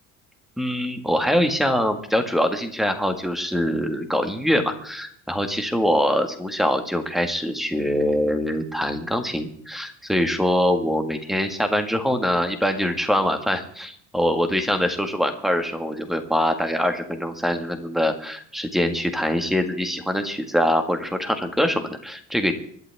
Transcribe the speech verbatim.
嗯，我还有一项比较主要的兴趣爱好就是搞音乐嘛。然后其实我从小就开始学弹钢琴，所以说我每天下班之后呢，一般就是吃完晚饭，我我对象在收拾碗筷的时候，我就会花大概二十分钟、三十分钟的时间去弹一些自己喜欢的曲子啊，或者说唱唱歌什么的。这个